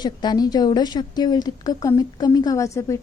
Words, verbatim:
शकता आणि जेवढं शक्य होईल तितकं कमीत कमी गव्हाचं पीठ